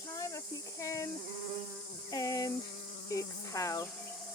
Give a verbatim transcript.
Time if you can, and exhale.